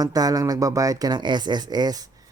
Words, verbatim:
Samantalang nagbabayad ka ng S S S,